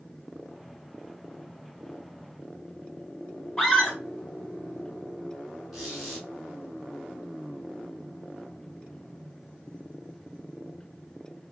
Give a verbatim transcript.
(no speech)